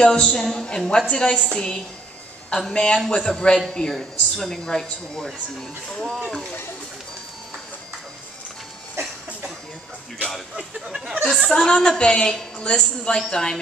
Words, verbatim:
Ocean, and what did I see? A man with a red beard swimming right towards me. Whoa. You got it. The sun on the bay glistened like diamonds.